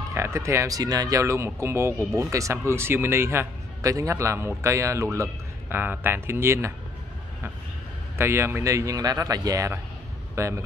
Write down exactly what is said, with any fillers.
Dạ, tiếp theo em xin uh, giao lưu một combo của bốn cây sám hương siêu mini ha. Cây thứ nhất là một cây uh, lùn lực uh, tàn thiên nhiên nè, cây uh, mini nhưng đã rất là già rồi, về mình